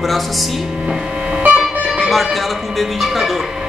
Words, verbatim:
braço assim e martela com o dedo indicador.